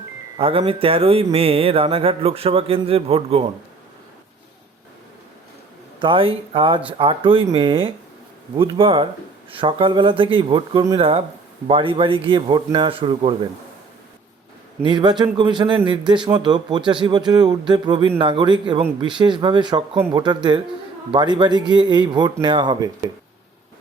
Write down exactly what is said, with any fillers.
আগামী তেরোই মে রানাঘাট লোকসভা কেন্দ্রে ভোট গ্রহণ, তাই আজ আটই মে বুধবার সকালবেলা থেকেই ভোটকর্মীরা বাড়ি বাড়ি গিয়ে ভোট নেওয়া শুরু করবেন। নির্বাচন কমিশনের নির্দেশ মতো পঁচাশি বছরের ঊর্ধ্বে প্রবীণ নাগরিক এবং বিশেষভাবে সক্ষম ভোটারদের বাড়ি বাড়ি গিয়ে এই ভোট নেওয়া হবে।